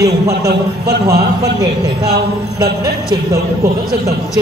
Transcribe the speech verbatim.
Nhiều hoạt động văn hóa, văn nghệ thể thao đậm nét truyền thống của các dân tộc trên